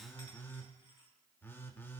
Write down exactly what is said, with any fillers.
(no speech)